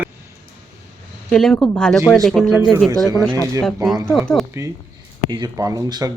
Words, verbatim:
তেলে আমি খুব ভালো করে দেখে নিলাম যে ভেতরে কোনো সাপ টাপ নেই। তো এই যে পালং শাক